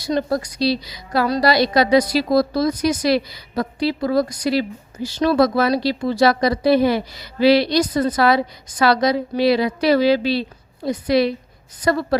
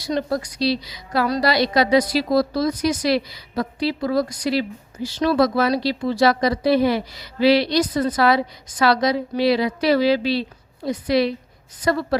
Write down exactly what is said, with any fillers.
कृष्ण पक्ष की कामदा एकादशी को तुलसी से भक्ति पूर्वक श्री विष्णु भगवान की पूजा करते हैं। वे इस संसार सागर में रहते हुए भी इससे सब